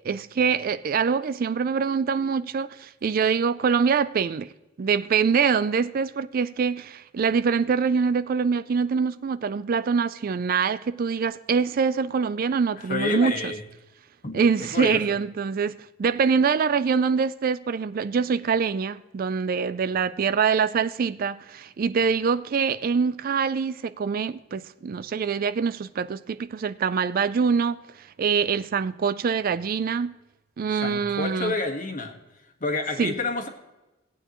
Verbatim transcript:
Es que eh, eh, algo que siempre me preguntan mucho y yo digo, Colombia depende, depende de dónde estés porque es que las diferentes regiones de Colombia aquí no tenemos como tal un plato nacional que tú digas, ese es el colombiano, no tenemos muchos. Sí, En qué serio, curioso. entonces, dependiendo de la región donde estés, por ejemplo, yo soy caleña, donde de la tierra de la salsita, y te digo que en Cali se come, pues, no sé, yo diría que nuestros platos típicos, el tamal bayuno, eh, el sancocho de gallina, Sancocho mm, de gallina. Porque aquí sí, tenemos